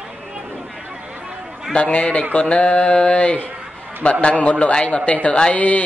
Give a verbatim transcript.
đăng nghe địch con ơi bật đăng một lộ anh mà tên thử ấy